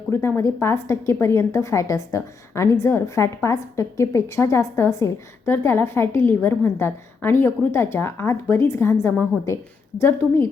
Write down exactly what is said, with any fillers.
यकृतामध्ये पाच टक्केपर्यंत फॅट असतं आणि जर फॅट पाच टक्केपेक्षा जास्त असेल तर त्याला फॅटी लिव्हर म्हणतात आणि यकृताच्या आत बरीच घाण जमा होते. जर तुम्ही